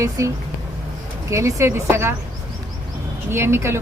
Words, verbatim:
చేసి గెలిచే దిశగా ఈ ఎన్నికలు